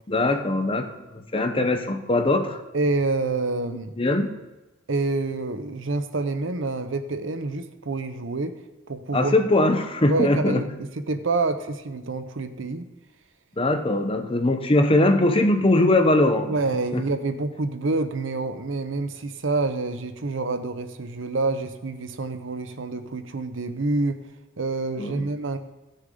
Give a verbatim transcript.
D'accord, d'accord. C'est intéressant. Quoi d'autre? Et, euh, Bien. et euh, j'ai installé même un V P N juste pour y jouer, pour À pouvoir... ce point. Ouais, car il- c'était pas accessible dans tous les pays. D'accord, d'accord. Donc tu as fait l'impossible pour jouer à Valorant. Ouais, il y avait beaucoup de bugs, mais, oh, mais même si ça, j'ai j'ai toujours adoré ce jeu-là. J'ai suivi son évolution depuis tout le début. Euh, j'ai même un